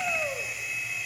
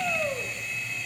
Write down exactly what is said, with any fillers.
(no speech)